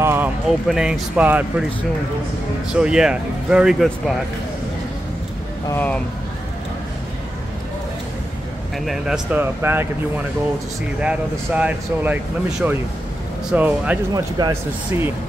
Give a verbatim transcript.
um, opening spot pretty soon. So yeah, very good spot. Um, and then that's the back if you want to go to see that other side. So like, let me show you. So I just want you guys to see